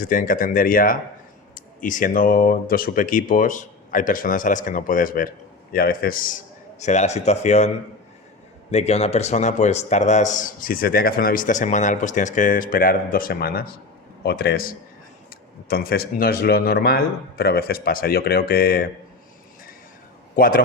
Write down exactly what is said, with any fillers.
se tienen que atender ya y siendo dos subequipos hay personas a las que no puedes ver y a veces se da la situación de que a una persona pues tardas, si se tiene que hacer una visita semanal pues tienes que esperar dos semanas o tres. Entonces no es lo normal, pero a veces pasa. Yo creo que cuatro